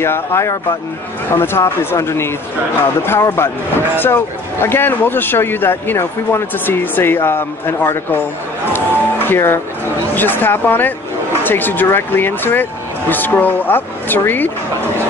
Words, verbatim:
The uh, I R button on the top is underneath uh, the power button. So again, we'll just show you that, you know, if we wanted to see, say, um, an article here, just tap on it, takes you directly into it. You scroll up to read,